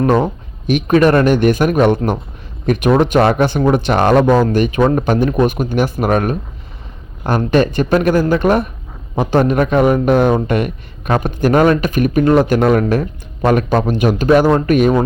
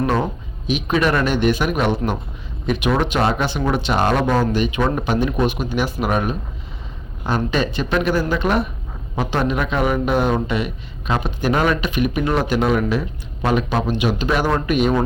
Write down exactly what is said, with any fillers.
మనం ఈక్వెడార్ అనే దేశానికి వెళ్తున్నాం. మీరు చూడొచ్చు ఆకాశం కూడా చాలా బాగుంది. చూడండి, పందిని కోసుకొని తినేస్తున్నారు వాళ్ళు. అంటే చెప్పాను కదా ఇందాకలా, మొత్తం అన్ని రకాల ఉంటాయి. కాకపోతే తినాలంటే ఫిలిపిన్లో తినాలండి. వాళ్ళకి పాపం జంతు భేదం అంటూ ఏమి